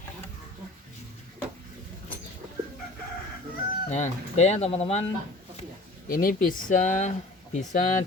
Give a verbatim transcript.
Nah, oke ya teman-teman, ini bisa bisa